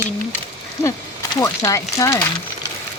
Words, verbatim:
What's that sound?